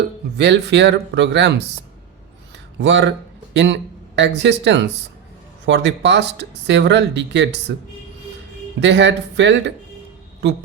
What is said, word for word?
welfare programs were in existence for the past several decades, they had failed